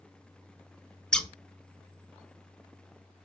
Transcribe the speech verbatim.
(no speech)